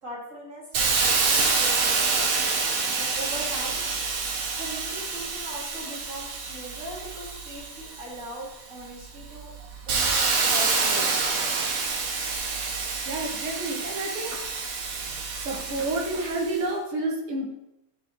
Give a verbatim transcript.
thoughtfulness, over time, communication also becomes smoother because safety allows honesty to emerge quietly. Yeah, exactly. And I think support in healthy love feels